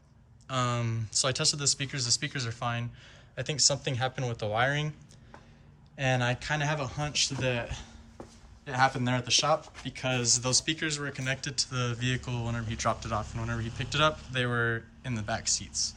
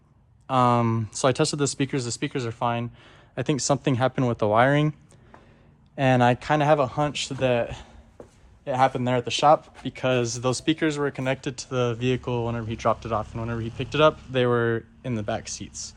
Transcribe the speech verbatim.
Um, so I tested the speakers. The speakers are fine. I think something happened with the wiring, and I kind of have a hunch that it happened there at the shop because those speakers were connected to the vehicle whenever he dropped it off, and whenever he picked it up, they were in the back seats.